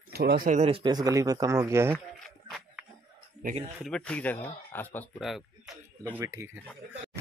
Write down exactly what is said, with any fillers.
थोड़ा सा इधर स्पेस गली में कम हो गया है, लेकिन फिर भी ठीक जगह है, आसपास पूरा लोग भी ठीक है।